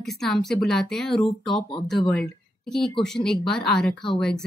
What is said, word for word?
किस नाम से बुलाते हैं? Roof top of the world. ठीक है, ये क्वेश्चन एक बार आ रखा हुआ है एग्जाम